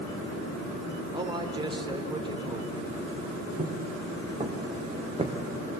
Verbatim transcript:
Oh, I just said what you told me.